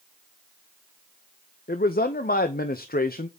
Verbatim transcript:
It was under my administration